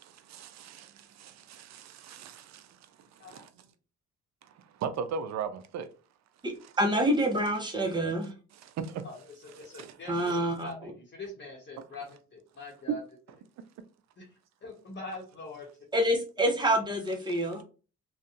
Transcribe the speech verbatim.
I thought that was Robin Thicke. He, I know he did Brown Sugar. Oh, it's a, it's a uh, so this man said Robin Thicke. My God. My Lord. It is, it's How Does It Feel?